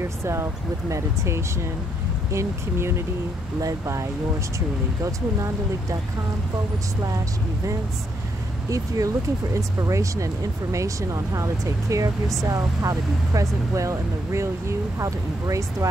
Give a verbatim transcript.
yourself with meditation in community led by yours truly. Go to anandaleek.com forward slash events. If you're looking for inspiration and information on how to take care of yourself, how to be present well in the real you, how to embrace, thrive,